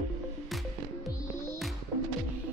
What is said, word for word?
(no speech)